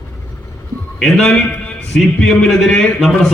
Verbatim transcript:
എന്നാൽ C P എമ്മിനെതിരെ നമ്മുടെ